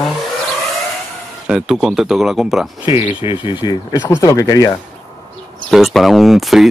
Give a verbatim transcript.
¿Tú contento con la compra? Sí, sí, sí, sí. Es justo lo que quería. Entonces, para un free